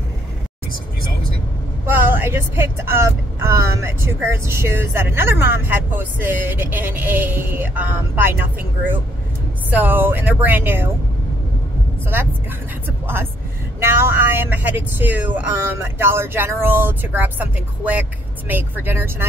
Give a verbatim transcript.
He's, he's always good. Well, I just picked up um, two pairs of shoes that another mom had posted in a um, Buy Nothing group. So, and they're brand new. So that's that's a plus. Now I am headed to um, Dollar General to grab something quick to make for dinner tonight.